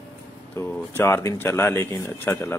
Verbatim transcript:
तो चार दिन चला लेकिन अच्छा चला